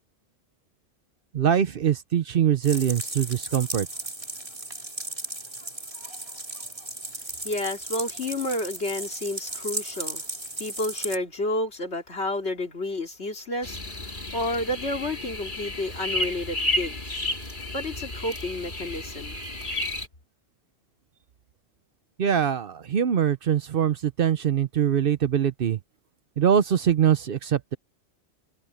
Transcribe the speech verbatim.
Life is teaching resilience through discomfort. Yes, well, humor again seems crucial. People share jokes about how their degree is useless or that they're working completely unrelated gigs. But it's a coping mechanism. Yeah, humor transforms the tension into relatability. It also signals acceptance.